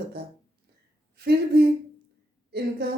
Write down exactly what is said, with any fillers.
था, फिर भी इनका